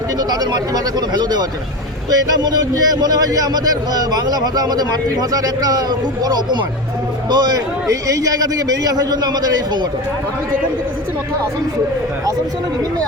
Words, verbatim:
কিন্তু তাদের মাতৃভাষায় কোনো ভ্যালু দেওয়া যায়। তো এটা মনে হচ্ছে মনে হয় যে আমাদের বাংলা ভাষা আমাদের মাতৃভাষার একটা খুব বড় অপমান। তো এই এই জায়গা থেকে বেরিয়ে আসার জন্য আমাদের এই সংগঠন। আপনি যেখান থেকে এসেছেন অর্থাৎ আসানসোল, আসানসোলে বিভিন্ন